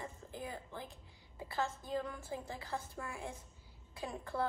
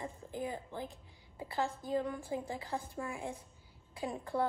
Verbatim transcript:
as you're, like, the cus- you don't think the customer is can close.